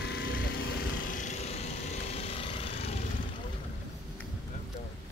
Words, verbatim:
(no speech)